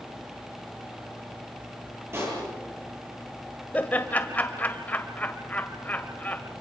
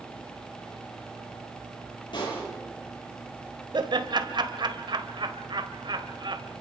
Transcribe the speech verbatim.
(no speech)